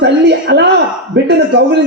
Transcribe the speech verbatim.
తల్లి అలా బిడ్డను కౌగిలించుకుంటే